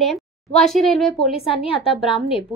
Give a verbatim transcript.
Vashi railway पोलिसांनी आता ब्राह्मणे